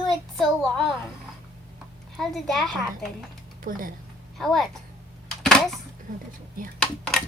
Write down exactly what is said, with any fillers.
It's so long. How did that happen? Pull that up. How what? This? No, this one. Yeah.